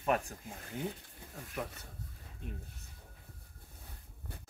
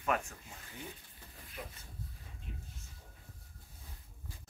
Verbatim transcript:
Față cu mare, nu? Întoarță invers.